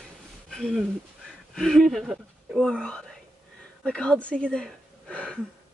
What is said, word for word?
Where are they? I can't see them.